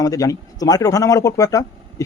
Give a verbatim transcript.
আমাদের জানি। তো মার্কেট ওঠানামার উপর খুব একটা